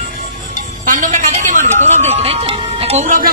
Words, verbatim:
পাণ্ডবরা কাদেরকে মারবে? কৌরবদেরকে, তাই তো? কৌরবরা